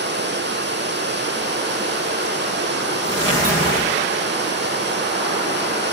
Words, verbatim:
(no speech)